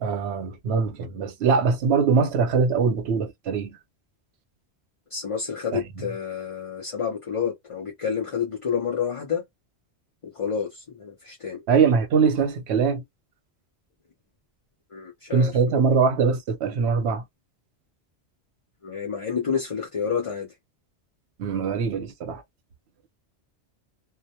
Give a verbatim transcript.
آه ممكن، بس لا، بس برضو مصر أخدت أول بطولة في التاريخ. بس مصر خدت فاهم. آه، سبع بطولات، هو بيتكلم خدت بطولة مرة واحدة وخلاص مفيش تاني. أيوة، ما هي تونس نفس الكلام. مم، مش تونس عارف. خدتها مرة واحدة بس في ألفين وأربعة. مع ان تونس في الاختيارات عادي. مم، غريبة دي الصراحة.